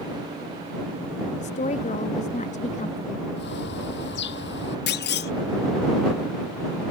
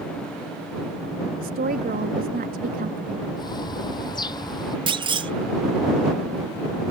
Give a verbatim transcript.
Story Girl was not to be comforted.